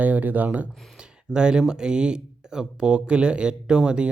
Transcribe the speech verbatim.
ഒരിതാണ്. എന്തായാലും ഈ പോക്കിൽ ഏറ്റവും അധികം